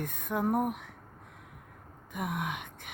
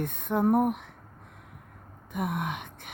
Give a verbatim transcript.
Ano? Так.